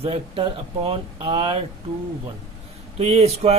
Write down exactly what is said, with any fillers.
Vector upon are to one. तो ये square